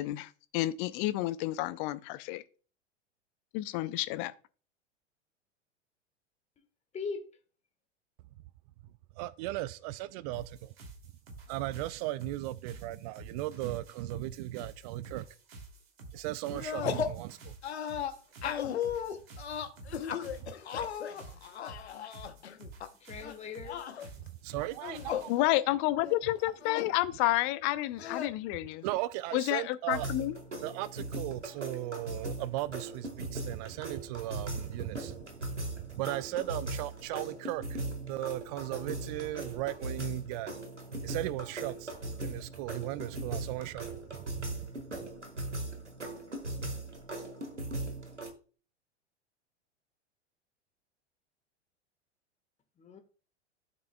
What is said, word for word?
and, and even when things aren't going perfect. I just wanted to share that. Beep. Uh, Eunice, I sent you the article, and I just saw a news update right now. You know the conservative guy, Charlie Kirk? He said someone shot him in one school. Uh, oh, uh, uh, Translator. Sorry? Right, Uncle. What did you just say? I'm sorry, I didn't. I didn't hear you. No, okay. I Was sent, that across uh, to me? The article to about the Swiss Beats thing. I sent it to um, Eunice, but I said um Char- Charlie Kirk, the conservative right-wing guy. He said he was shot in his school. He went to school and someone shot him.